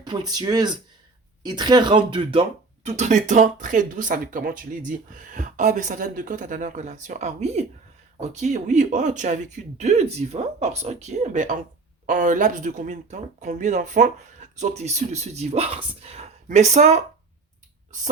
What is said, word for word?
pointilleuse et très rentre-dedans, tout en étant très douce avec comment tu l'as dit. Ah, ben ça date de quand ta dernière relation? Ah oui, ok, oui, oh, tu as vécu deux divorces, ok, ben en, en un laps de combien de temps? Combien d'enfants sont issus de ce divorce? Mais sans, sans